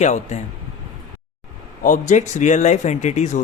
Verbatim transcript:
क्या होते हैं? ऑब्जेक्ट्स रियल लाइफ एंटिटीज़ होते